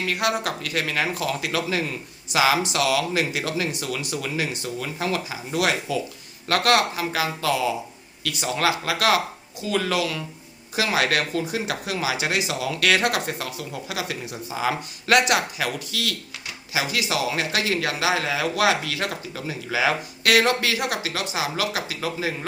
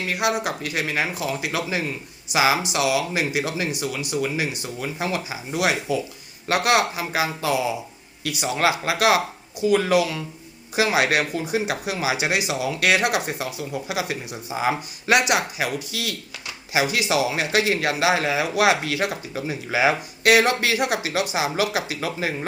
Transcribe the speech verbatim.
มีค่าเท่ากับ determinant ของติดลบหนึ่ง สาม สอง หนึ่งติดลบหนึ่ง ศูนย์ ศูนย์ หนึ่ง ศูนย์ทั้งหมดหารด้วยหกแล้วก็ทำการต่ออีกสองหลักแล้วก็คูณลงเครื่องหมายเดิมคูณขึ้นกับเครื่องหมายจะได้สอง a เท่ากับเศษสองส่วนหกเท่ากับเศษหนึ่งส่วนสามและจากแถวที่แถวที่สองเนี่ยก็ยืนยันได้แล้วว่า b เท่ากับติดลบหนึ่งอยู่แล้ว a ลบ b เท่ากับติดลบสามลบกับติดลบหนึ่ง